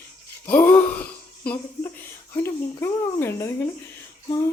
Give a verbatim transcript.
ഓ നോക്കണ്ട അവൻ്റെ മുഖം കണ്ട നിങ്ങൾ